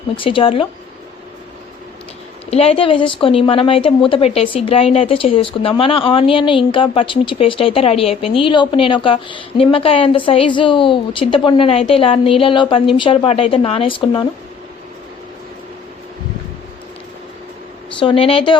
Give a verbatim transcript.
Mixie జార్లో ఇలా అయితే వేసేసుకొని మనమైతే మూత పెట్టేసి గ్రైండ్ అయితే చేసేసుకుందాం. మన ఆనియన్ ఇంకా పచ్చిమిర్చి పేస్ట్ అయితే రెడీ అయిపోయింది. ఈ లోపు నేను ఒక నిమ్మకాయ అంత సైజు చింతపండుని అయితే ఇలా నీళ్ళలో పది నిమిషాల పాటు అయితే నానేసుకున్నాను. సో నేనైతే